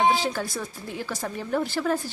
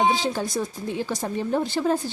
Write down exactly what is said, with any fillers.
అదృష్టం కలిసి వస్తుంది. ఈ యొక్క సమయంలో వృషభ రాశి